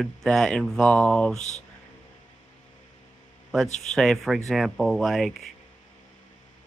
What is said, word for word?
that involves, let's say, for example, like